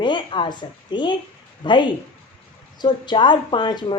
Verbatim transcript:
में आसक्ति भई। सो चार पाँच में